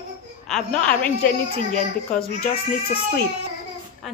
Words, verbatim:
I've not arranged anything yet because we just need to sleep.